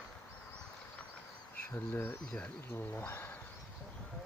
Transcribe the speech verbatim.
أشهد أن لا إله إلا الله.